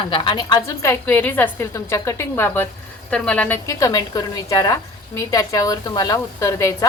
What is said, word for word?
सांगा. आणि अजून काही क्वेरीज असतील तुमच्या कटिंगबाबत तर मला नक्की कमेंट करून विचारा, मी त्याच्यावर तुम्हाला उत्तर द्यायचा